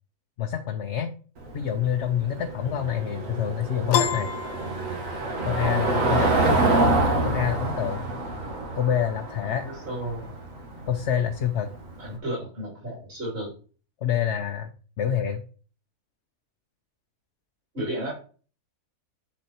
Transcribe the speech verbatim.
Màu sắc mạnh mẽ. Ví dụ như trong những cái tác phẩm của ông này thì thường thường anh sử dụng màu sắc này. Câu A, câu A ấn tượng, câu B là lập thể, câu C là siêu thực, ấn tượng, lập thể, siêu thực, câu D là biểu hiện. Biểu hiện á?